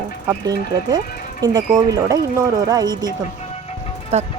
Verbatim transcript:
அப்படின்றது இந்த கோவிலோட இன்னொரு ஒரு ஐதீகம். பக்